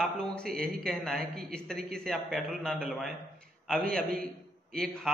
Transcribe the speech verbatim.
आप लोगों से यही कहना है कि इस तरीके से आप पेट्रोल ना डलवाएं। अभी अभी एक